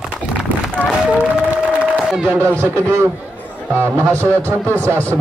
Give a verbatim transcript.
general secretary महाशय अच्छा